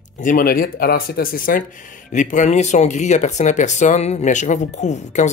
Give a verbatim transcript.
des monolithes. Alors, c'est assez simple. Les premiers sont gris, appartiennent à personne, mais à chaque fois, vous couvrez, quand vous